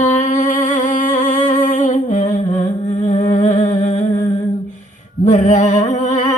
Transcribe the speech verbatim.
Merah